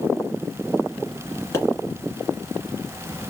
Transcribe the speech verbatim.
(no speech)